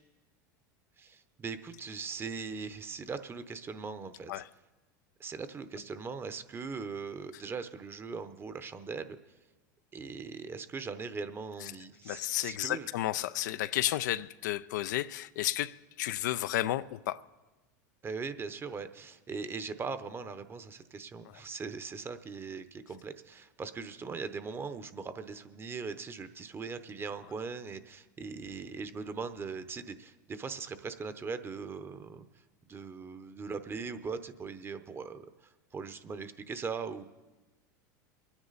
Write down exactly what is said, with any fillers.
Beh, écoute, c'est c'est là tout le questionnement, en fait. Ouais. C'est là tout le questionnement. Est-ce que, heu, déjà, est-ce que le jeu en vaut la chandelle? Et est-ce que j'en ai réellement envie? Bah, c'est Si tu veux, exactement ça. C'est la question que j'allais te poser. Est-ce que tu le veux vraiment ou pas? eh oui, bien sûr, ouais, et et j'ai pas vraiment la réponse à cette question. Ouais. C'est c'est ça qui est qui est complexe. Parce que justement, il y a des moments où je me rappelle des souvenirs et tu sais, j'ai le petit sourire qui vient en coin et et et je me demande, heu, tu sais, des des fois, ça serait presque naturel de, de de l'appeler ou quoi, tu sais, pour lui dire pour, heu, pour justement lui expliquer ça ou